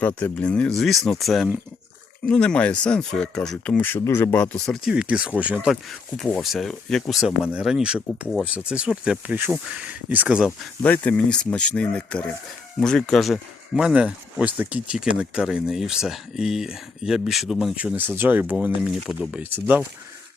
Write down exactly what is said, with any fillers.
Проте, блін, звісно, це ну, немає сенсу, як кажуть, тому що дуже багато сортів, які схожі. Я так купувався, як усе в мене. Раніше купувався цей сорт, я прийшов і сказав, дайте мені смачний нектарин. Мужик каже, у мене ось такі тільки нектарини і все. І я більше дома нічого не саджаю, бо вони мені подобаються. Дав,